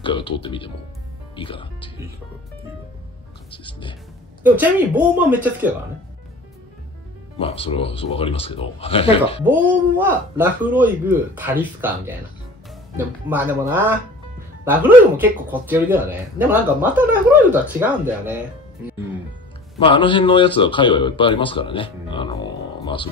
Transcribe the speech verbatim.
家が通ってみてもいいかなっていう感じですね。でもちなみにボームはめっちゃ好きだからね。まあそれはそう分かりますけど、なんかボームはラフロイグ、タリスカみたいな。でもまあでもな、ラフロイグも結構こっち寄りだよね。でもなんかまたラフロイグとは違うんだよね。うん、まああの辺のやつは界隈はいっぱいありますからね。うん、あのまあ